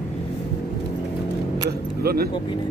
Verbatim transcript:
Belum eh? Kopi ni.